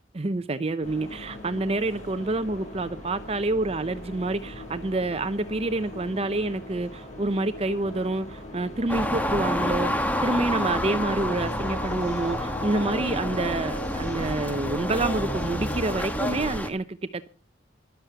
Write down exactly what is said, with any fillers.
சரியா சொன்னீங்க. அந்த நேரம் எனக்கு ஒன்பதாம் வகுப்புல அத பார்த்தாலே ஒரு அலர்ஜி மாரி, அந்த அந்த பீரியட் எனக்கு வந்தாலே எனக்கு ஒரு மாரி கை உதறும். அ திரும்பியும் கூப்பிடுவாங்களோ, திரும்பியும் நம்ம அதே மாரி ஒரு அசிங்கப்படுவோமோ, இந்த மாரி அந்த அந்த ஒன்பதாம் வகுப்பு முடிக்கிற வரைக்குமே அந் எனக்கு கிட்ட